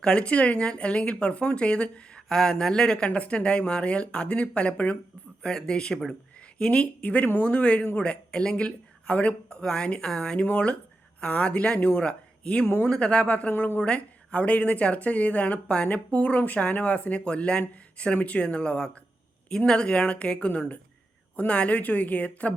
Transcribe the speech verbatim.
കളിച്ചു കഴിഞ്ഞാൽ അല്ലെങ്കിൽ പെർഫോം ചെയ്ത് നല്ലൊരു കണ്ടസ്റ്റൻ്റായി മാറിയാൽ അതിന് പലപ്പോഴും ദേഷ്യപ്പെടും. ഇനി ഇവർ മൂന്ന് പേരും കൂടെ അല്ലെങ്കിൽ അവർ അനുമോള്, ആദില, നൂറ ഈ മൂന്ന് കഥാപാത്രങ്ങളും കൂടെ അവിടെ ഇരുന്ന് ചർച്ച ചെയ്താണ് മനഃപൂർവ്വം ഷാനവാസിനെ കൊല്ലാൻ ശ്രമിച്ചു എന്നുള്ള വാക്ക്. ഇന്നത് കേൾക്കുന്നുണ്ട്. ഒന്ന് ആലോചിച്ച് നോക്കിയേ, എത്ര